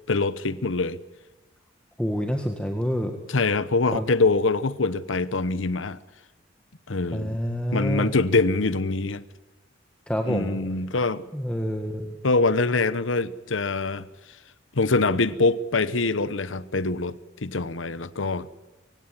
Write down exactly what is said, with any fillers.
เป็นโรดทริปหมดเลยหูยน่าสนใจเวอร์ใช่ครับเพราะว่าตอนฮอกไกโดก็เราก็ควรจะไปตอนมีหิมะเอออ่มันามันจุดเด่นอยู่ตรงนี้ครับครับผมอืมก็เออก็วันแรกๆแล้วก็จะลงสนามบินปุ๊บไปที่รถเลยครับไปดูรถที่จองไว้แล้วก็